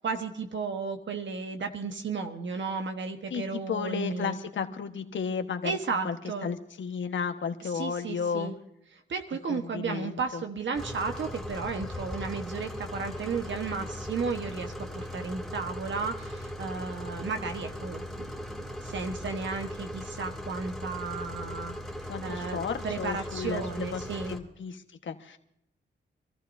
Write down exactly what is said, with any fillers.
Quasi tipo quelle da pinzimonio, no, magari i Sì, tipo le peperoni. classica crudité, magari con qualche Esatto. salsina, qualche Sì, sì, olio sì. Per cui di comunque abbiamo un condimento. pasto bilanciato che però entro una mezz'oretta, quaranta minuti al massimo io riesco a portare in tavola, uhm, magari ecco, senza neanche chissà quanta, Con uhm, sforzo, sul sulle preparazione, vostre sì. tempistiche.